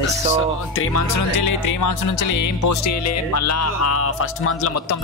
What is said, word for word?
So three months నుంచి three months నుంచి ఏం పోస్ట్ చేయలే. మళ్ళా ఫస్ట్ మంత్ లో మొత్తం